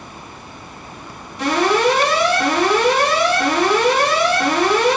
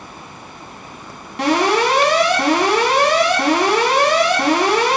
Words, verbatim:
(no speech)